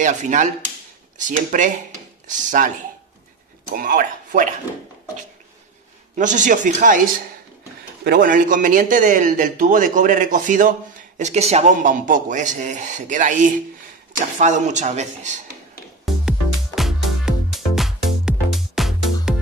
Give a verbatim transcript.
Al final siempre sale, como ahora, fuera. No sé si os fijáis, pero bueno, el inconveniente del, del tubo de cobre recocido es que se abomba un poco, ¿eh? se, se queda ahí chafado muchas veces.